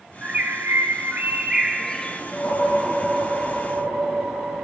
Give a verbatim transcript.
(no speech)